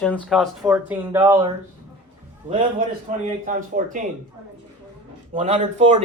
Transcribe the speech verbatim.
Questions cost fourteen dollars. Liv, what is twenty-eight times fourteen? one hundred forty.